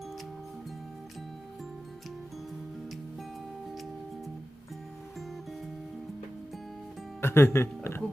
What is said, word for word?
Aku